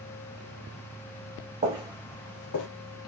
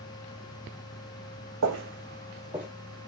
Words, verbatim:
(no speech)